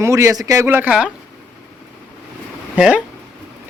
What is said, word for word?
মুড়ি আছে, কে এগুলা খা? হ্যাঁ